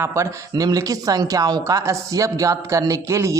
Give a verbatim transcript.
यहाँ पर निम्नलिखित संख्याओं का एच सी एफ ज्ञात करने के लिए